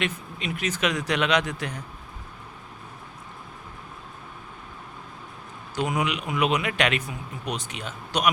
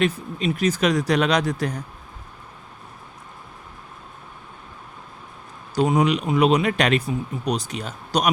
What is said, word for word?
Increase कर देते हैं, लगा देते हैं। तो उन्होंने उन लोगों ने टैरिफ इम्पोज किया। तो